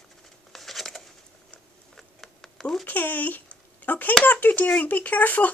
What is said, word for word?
Okay. Okay, Doctor Deering, be careful.